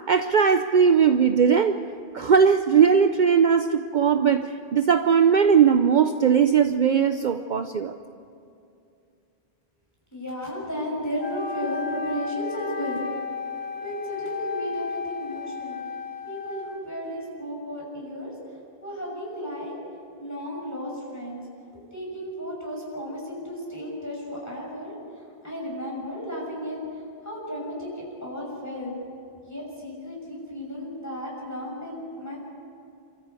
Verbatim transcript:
extra ice cream if we didn't. College really trained us to cope with disappointment in the most delicious ways so possible. Yeah, then there were funeral preparations as well. When suddenly made everything emotional. People who barely spoke for years were hugging like long lost friends, taking photos, promising to stay in touch forever. I remember laughing at how dramatic it all felt, yet secretly feeling that lump in my